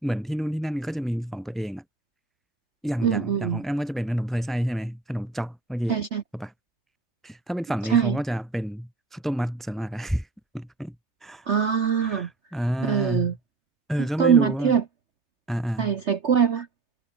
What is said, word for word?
เหมือนที่นู่นที่นั่นก็จะมีของตัวเองอ่ะอย่างอย่างอย่างของแอมก็จะเป็นขนมถ้วยไส้ใช่ไหมขนมจ๊อกเมื่อกี้ถูกปะถ้าเป็นฝั่งนี้เขาก็จะเป็นข้าวต้มมัดส่วนมากอะอ่าอ่าเออเออก็ไม่รู้ว่าอ่าอ่าใส่ใส่กล้วยปะ